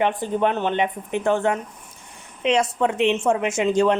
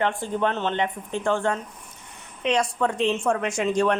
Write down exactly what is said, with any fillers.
also given one lakh fifty thousand. As per the information given